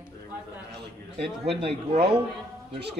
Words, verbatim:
It, when they grow, their skin